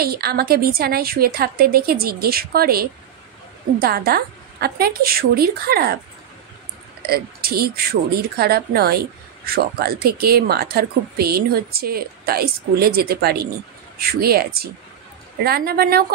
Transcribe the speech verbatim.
আমাকে বিছানায় শুয়ে থাকতে দেখে জিজ্ঞেস করে, দাদা আপনার কি শরীর খারাপ? ঠিক শরীর খারাপ নয়, সকাল থেকে মাথার খুব পেইন হচ্ছে, তাই স্কুলে যেতে পারিনি, শুয়ে আছি। রান্নাবান্নাও